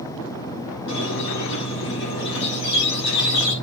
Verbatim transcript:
(no speech)